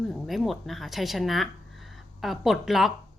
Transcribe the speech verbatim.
หนึ่งได้หมดนะคะชัยชนะปลดล็อก